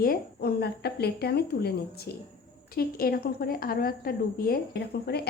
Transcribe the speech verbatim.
দিয়ে অন্য একটা প্লেটে আমি তুলে নিচ্ছি। ঠিক এরকম করে আরও একটা ডুবিয়ে এরকম করে